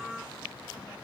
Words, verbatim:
(no speech)